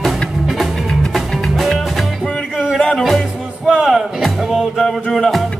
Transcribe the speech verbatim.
Well, I'm doing pretty good and the race was won. I'm all down, we're doing a hundred.